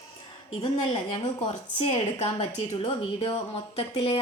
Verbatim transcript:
ഇതൊന്നല്ല, ഞങ്ങൾക്ക് കുറച്ചേ എടുക്കാൻ പറ്റിയിട്ടുള്ളൂ. വീഡിയോ മൊത്തത്തിൽ